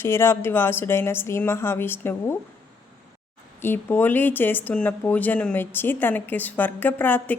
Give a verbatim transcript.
క్షీరాబ్దివాసుడైన శ్రీ మహావిష్ణువు ఈ పోలి చేస్తున్న పూజను మెచ్చి తనకి స్వర్గప్రాప్తి